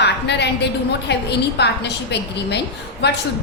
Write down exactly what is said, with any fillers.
partner and they do not have any partnership agreement, what should